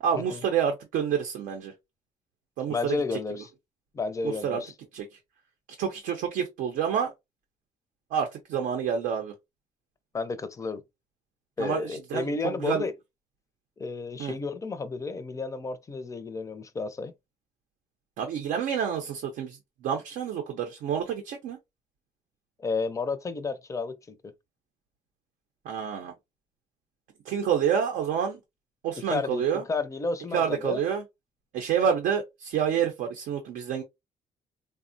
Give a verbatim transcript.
Hı Ama hı. Muslera'yı artık gönderirsin bence. Da Muslera Bence de gidecek gibi. gönderirsin. Bence de Muslera artık gönderirsin. gidecek. Ki çok çok çok iyi futbolcu ama artık zamanı geldi abi. Ben de katılıyorum. Ama Eee cidden çok Emiliano bu arada güzel. eee Hı. şeyi gördün mü haberi? Emiliano Martinez'le ilgileniyormuş Galatasaray. Abi ilgilenmeyin anasını satayım. Biz ne yapacaksınız o kadar? Morata gidecek mi? Eee Morata gider kiralık çünkü. Ha. Kim kalıyor? O zaman Osimhen Icardi, kalıyor. Icardi ile Osimhen Icardi kalıyor. kalıyor. E şey var bir de siyahi herif var. İsmini unuttum. Bizden